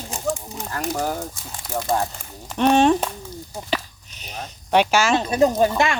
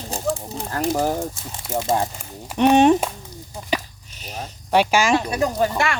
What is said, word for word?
อังเบอร์สิบกว่าบาทอืมไปกลางกระดงคนจ้าง